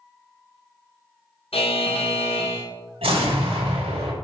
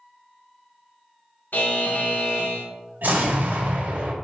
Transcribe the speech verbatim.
(no speech)